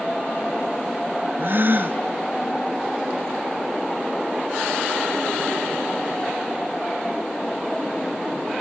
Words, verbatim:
(no speech)